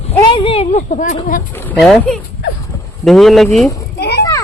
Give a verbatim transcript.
হ্যাঁ দেখি নাকি